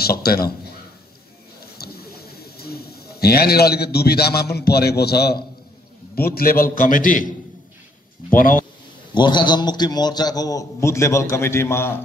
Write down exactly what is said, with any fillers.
सक्दैन। यहाँनिर अलिकति दुविधामा पनि परेको छ। बुथ लेभल कमिटी बनाउ गोर्खा जनमुक्ति मोर्चाको बुथ लेभल कमिटीमा